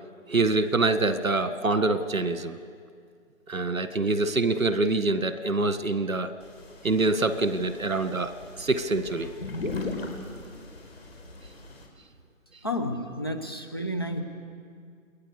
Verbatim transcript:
He is recognized as the founder of Jainism, and I think he is a significant religion that emerged in the Indian subcontinent around the sixth century. Oh, that's really nice.